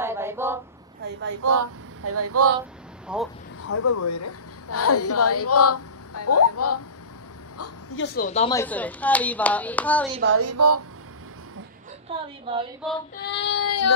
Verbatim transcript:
가위바위보. 가위바위보. 가위바위보. 어? 가위바위보 왜 이래? 가위바위보. 가위바위보. 어? 이겼어. 남아있어래. 가위바위보. 가위바위보. 가위바위보.